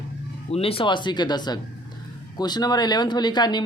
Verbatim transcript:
उन्नीस सौ अस्सी के दशक। क्वेश्चन नंबर इलेवेंथ में लिखा है